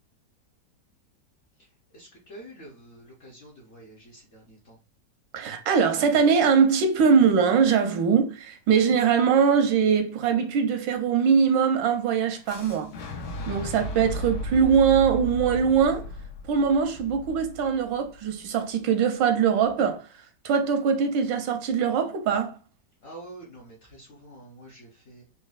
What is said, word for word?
Est-ce que tu as eu le- l'occasion de voyager ces derniers temps? Alors, cette année, un petit peu moins, j'avoue, mais généralement, j'ai pour habitude de faire au minimum un voyage par mois. Donc, ça peut être plus loin ou moins loin. Pour le moment, je suis beaucoup restée en Europe. Je suis sortie que deux fois de l'Europe. Toi, de ton côté, t'es déjà sortie de l'Europe ou pas? Ah ouais, ouais, non, mais très souvent, hein. Moi, j'ai fait.